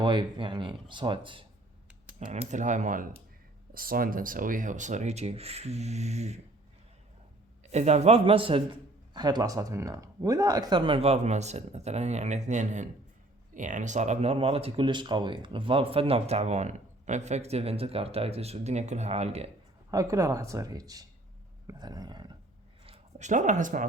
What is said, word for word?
وايب يعني صوت يعني مثل هاي مال الصاند نسويها ويصير هيجي. اذا فالف مسد حيطلع صوت منه، واذا اكثر من فالف مسد مثلا يعني اثنينهن يعني صار ابنورماليتي كلش قوي، الفالف فدنا وتعبان انفكتيف انتركارتايتس والدنيا كلها عالقه، هاي كلها راح تصير هيك مثلا. يعني شلون راح اسمع